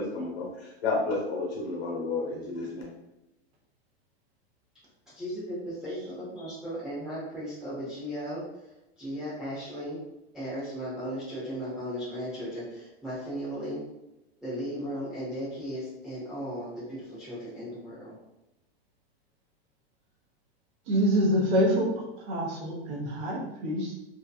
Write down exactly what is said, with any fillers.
coming from. God bless all the children of the Lord in Jesus' name. Jesus is the faithful apostle and high priest over Gio, Gia, Ashley, Eris, my bonus children, my bonus grandchildren, my family, the lead room and their kids, and all the beautiful children in the world. Jesus is the faithful apostle and high priest